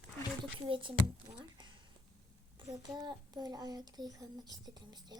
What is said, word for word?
Burada küvetim var. Burada böyle ayakta yıkanmak istediğimizde